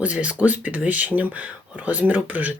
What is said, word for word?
у зв'язку з підвищенням розміру прожиткового